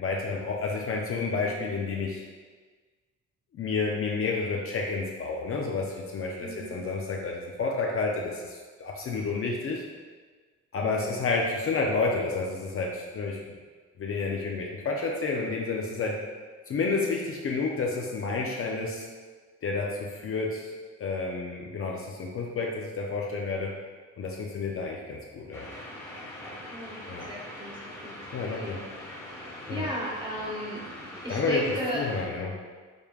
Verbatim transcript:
weiterhin auch, also ich meine zum Beispiel, indem ich mir, mir mehrere Check-ins baue, ne? Sowas wie zum Beispiel, dass ich jetzt am Samstag da diesen Vortrag halte, das ist absolut unwichtig. Aber es ist halt, es sind halt Leute, das heißt, es ist halt, ich will denen ja nicht irgendwelchen Quatsch erzählen, und in dem Sinne ist es halt zumindest wichtig genug, dass es ein Meilenstein ist, der dazu führt, ähm, genau, das ist so ein Kunstprojekt, das ich da vorstellen werde, und das funktioniert da eigentlich ganz gut. Ja, ja, danke. Ja, ähm, ich denke,